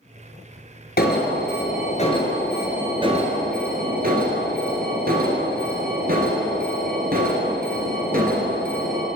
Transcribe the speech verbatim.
(no speech)